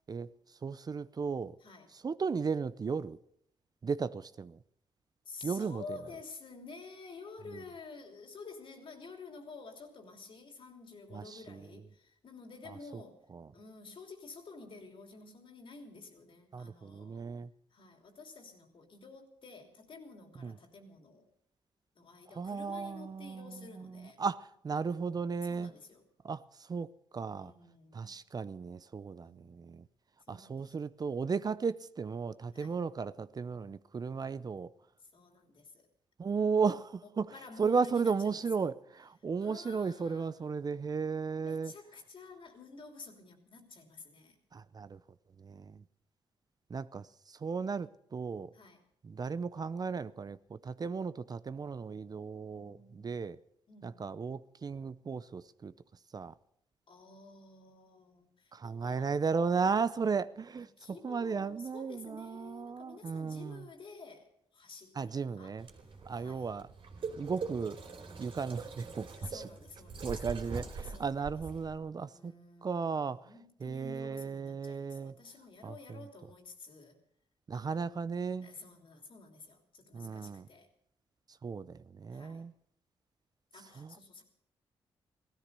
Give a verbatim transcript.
え、そうすると、はい。外に出るのって夜出たとしても。夜も出ない。そうですね。うん。夜、そうですね。まあ夜の方がちょっとマシ、35マ度ぐらい。シ。なので、であ、そっも、か。うん、正直外に出る用事もそんなにないんですよね。あなるほどの、ね。はい。私たちのこう移動って建物からうん。建物の間を車に乗って移動するのはで、あ。あ、なるほどね。そうなんですよ。あ、そううか。ん。確かにね、そうだね。あ、そうそうすると、お出かけっつっても、建はい。物から建物に車移動。そうなんです。おお、ここからそれはそれでもう降り立っちゃいます。面白い。う面白い、それはーん。それで。へえ。めちゃくちゃな運動不足にはなっちゃいますね。あ、なるほどね。なんか、そうなると、はい。誰も考えないのかね、こう、建物と建物の移動で、うん。なんか、ウォーキングコースを作るとかさ、ああ、なん考えないか、だろうな、それ。そこまでや基本、んないよそうですね。なんかな。う皆さんジムん。で走ってあ、るとか、ジムね。あ、要はい。は、動く床の上を走る。そうなんです、そうなんそういうです。感じね。あ、なるほど、なるほど。あ、うーそっん、か。本へ当に運動不足になっちゃいます。え。私もやあ、ろうやろうと思ほんと。いつつ、なかなかね。え、そうな、そうなんですよ。ちょっとう難しくん。て。そうだよはい。ね。あ、そうそそうそう。